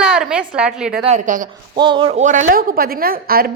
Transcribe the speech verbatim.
எல்லாருமே ஸ்லாட் லீடராக இருக்காங்க. ஓ ஓரளவுக்கு பார்த்திங்கன்னா அர்பன்